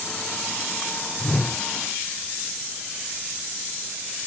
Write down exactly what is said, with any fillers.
(no speech)